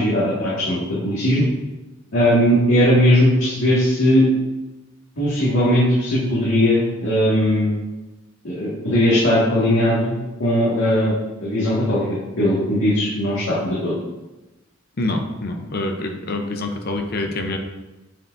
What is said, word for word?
virada para a questão do catolicismo, hum, era mesmo perceber se possivelmente se poderia, hum, poderia estar alinhado com a, a visão católica. Pelo que me dizes, não está de todo. Não, não. A, a- a visão católica é que é mesmo